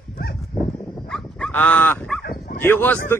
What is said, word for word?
Uh, he was the